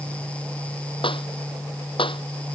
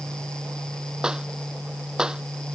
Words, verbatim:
(no speech)